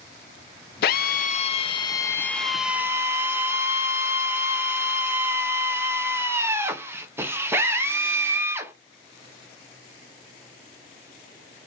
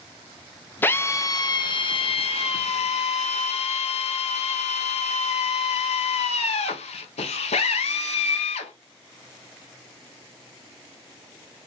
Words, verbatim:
(no speech)